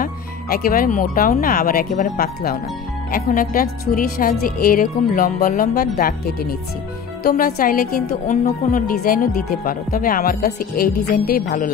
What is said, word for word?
একেবারে মোটাও না আবার একেবারে পাতলাও না। এখন একটা ছুরির সাহায্যে এরকম লম্বা লম্বা দাগ কেটে নিচ্ছি। তোমরা চাইলে কিন্তু অন্য কোনো ডিজাইনও দিতে পারো, তবে আমার কাছে এই ডিজাইনটাই ভালো লাগে।